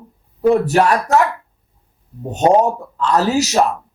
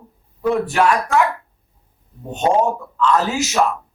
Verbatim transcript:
तो जातक बहुत आलीशान